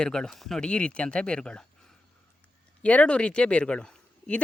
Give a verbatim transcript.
ಬೇರುಗಳು ನೋಡಿ, ಈ ರೀತಿಯಂಥ ಬೇರುಗಳು, ಎರಡು ರೀತಿಯ ಬೇರುಗಳು.